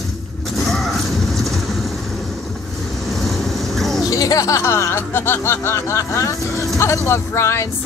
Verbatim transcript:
Yeah! I love rhymes.